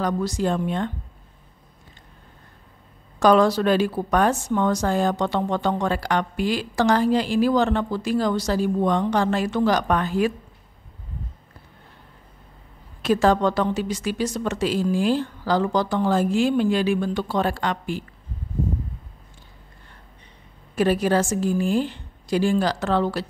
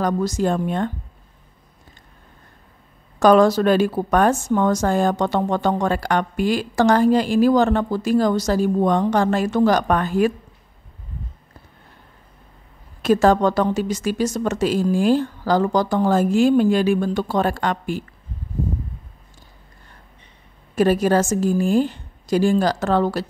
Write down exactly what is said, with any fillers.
labu siamnya. Kalau sudah dikupas, mau saya potong-potong korek api. Tengahnya ini warna putih nggak usah dibuang karena itu nggak pahit. Kita potong tipis-tipis seperti ini, lalu potong lagi menjadi bentuk korek api. Kira-kira segini, jadi nggak terlalu kecil.